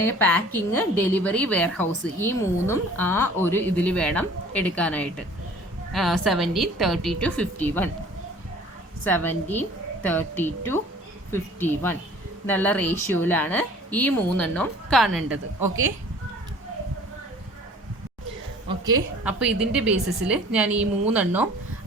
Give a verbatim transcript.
Packing, delivery, warehouse, ഈ മൂന്നും ആ ഒരു ഇതിൽ വേണം എടുക്കാനായിട്ട്. Seventeen thirty two fifty one seventeen thirty two fifty one എന്നുള്ള റേഷ്യോയിലാണ് ഈ മൂന്നെണ്ണം കാണേണ്ടത്. ഓക്കെ ഓക്കെ അപ്പോൾ ഇതിൻ്റെ ബേസിസിൽ ഞാൻ ഈ മൂന്നെണ്ണം